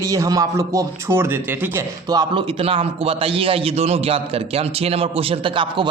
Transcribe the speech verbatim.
ये हम आप लोग को अब छोड़ देते हैं, ठीक है। तो आप लोग इतना हमको बताइएगा ये दोनों ज्ञात करके, हम छः नंबर क्वेश्चन तक आपको